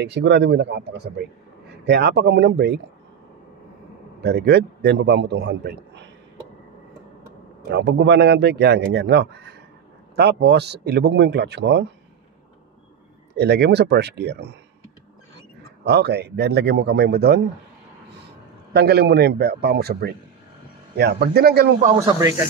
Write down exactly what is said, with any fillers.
sigurado mo naka-apa ka sa brake. Kaya apa ka mo ng brake. Very good. Then baba mo itong handbrake. Now, pag baba ng handbrake, yan, ganyan, no? Tapos, ilubog mo yung clutch mo. Ilagay mo sa first gear. Okay, then lagay mo kamay mo doon. Tanggalin mo na yung paa mo sa brake. Yan, pag tinanggal mo paa mo sa brake,